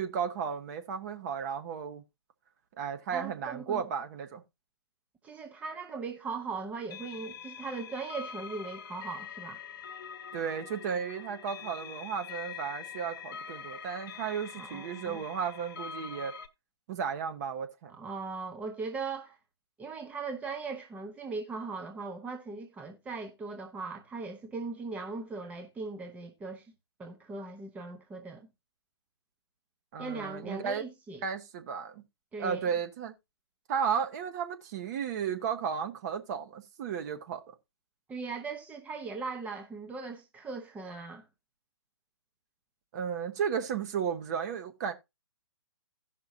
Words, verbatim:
高考没发挥好，然后哎他也很难过吧那种。其实他那个没考好的话，也会影，就是他的专业成绩没考好，是吧？对，就等于他高考的文化分反而需要考的更多，但是他又是体育生，文化分估计也不咋样吧，我猜。哦，我觉得，因为他的专业成绩没考好的话，文化成绩考的再多的话，他也是根据两者来定的，这个是本科还是专科的，要两嗯，两个一起。应该是吧？呃，对，对他。他好像，因为他们体育高考好像考得早嘛，四月就考了。对呀，但是他也落了很多的课程啊。嗯，这个是不是我不知道，因为我感